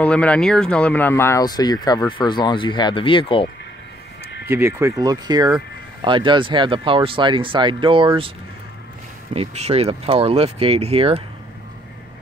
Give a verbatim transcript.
No limit on years, no limit on miles, so you're covered for as long as you have the vehicle. Give you a quick look here. Uh, it does have the power sliding side doors. Let me show you the power lift gate here.